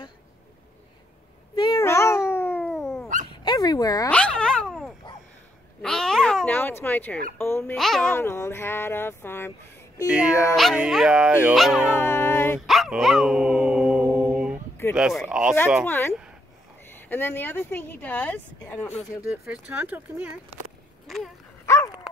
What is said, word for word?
Vera! Everywhere, huh? Now, now, now it's my turn. Old MacDonald had a farm. E I E I O. Good boy. That's awesome. So that's one. And then the other thing he does, I don't know if he'll do it first. Tonto, come here. Come here.